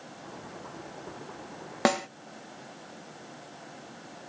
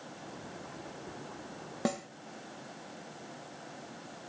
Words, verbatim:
(no speech)